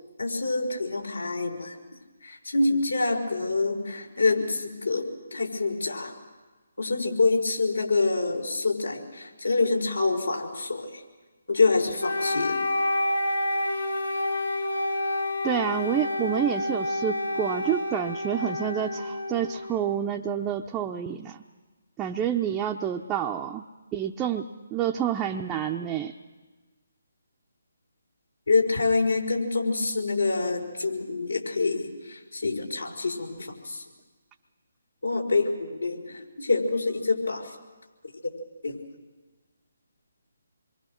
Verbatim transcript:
但是图样太满了，申请价格那个资格太复杂了。我申请过一次那个社宅，整个流程超繁琐哎，我最后还是放弃了。对啊，我也我们也是有试过啊，就感觉很像在在抽那个乐透而已啦，感觉你要得到哦，比中乐透还难呢。觉得台湾应该更重视那个租屋，也可以是一种长期生活方式。往往被忽略，而且不是一直把房唯一的目标。